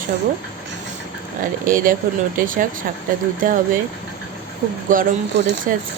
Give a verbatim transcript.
বসাবো। আর এই দেখো নোটে শাক, শাকটা ধুতে হবে, খুব গরম পড়েছে আজকে।